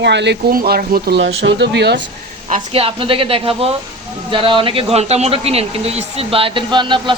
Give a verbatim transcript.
আসসালামাইকুম আরহামতুল্লাহ। সম্মানিত ভিউয়ার্স, আজকে আপনাদেরকে দেখাবো যারা অনেকে ঘন্টা মোটর কিনেন কিন্তু স্পিড বাড়াইতে পারেন না, প্লাস